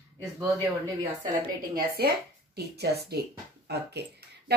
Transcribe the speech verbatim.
This birthday only we are celebrating as a Teachers Day. Okay.